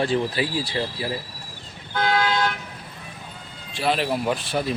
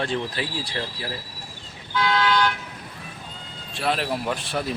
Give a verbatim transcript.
જેવો થઈ ગઈ છે અત્યારે ચારે આમ વરસાદી